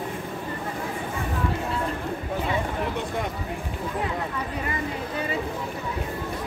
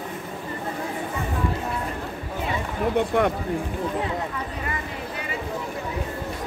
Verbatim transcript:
Робокап.